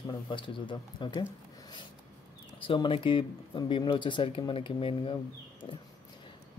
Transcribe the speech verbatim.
మనం ఫస్ట్ చూద్దాం. Okay, so మనకి భీమ్లో వచ్చేసరికి మనకి మెయిన్గా